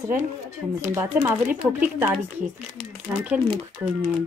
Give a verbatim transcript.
Սրել չեմ ուզում բացեմ, ավելի փոքրիկ տարիքի, սրանք էլ մուգ գույնի են։